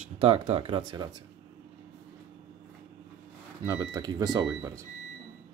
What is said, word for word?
Tak, tak, racja, racja. Nawet takich wesołych bardzo.